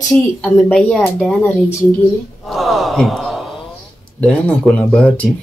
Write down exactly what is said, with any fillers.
Ti amebaia Diana range nyingine. Hmm. Diana kuna bahati